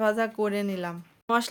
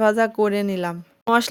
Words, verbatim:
ভাজা করে নিলাম। মশলা